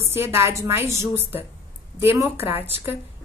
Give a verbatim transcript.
sociedade mais justa, democrática